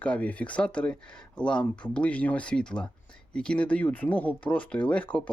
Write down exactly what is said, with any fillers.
цікаві фіксатори ламп ближнього світла, які не дають змогу просто і легко